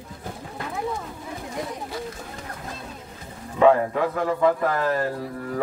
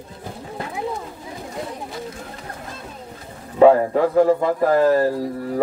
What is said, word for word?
Vale, entonces solo falta el...